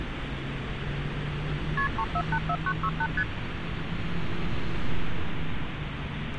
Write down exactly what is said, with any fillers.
(no speech)